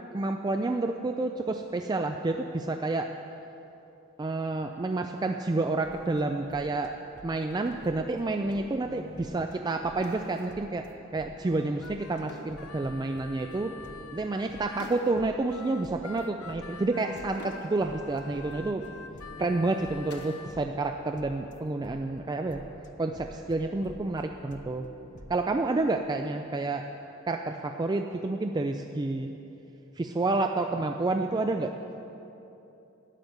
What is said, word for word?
kemampuannya menurutku tuh cukup spesial lah. Dia tuh bisa kayak uh, memasukkan jiwa orang ke dalam kayak mainan, dan nanti mainannya itu nanti bisa kita apa-apain, guys, kayak mungkin kayak kayak jiwanya musuhnya kita masukin ke dalam mainannya itu, nanti mainnya kita paku tuh, nah itu musuhnya bisa kena tuh, nah itu jadi kayak santet gitulah istilahnya itu. Nah itu keren banget gitu menurutku, desain karakter dan penggunaan kayak apa ya, konsep skillnya itu menurutku menarik banget tuh. Kalau kamu ada nggak kayaknya kayak karakter favorit gitu, mungkin dari segi visual atau kemampuan itu ada nggak?